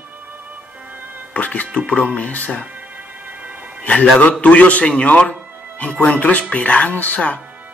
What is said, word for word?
porque es tu promesa. Y al lado tuyo, Señor, encuentro esperanza.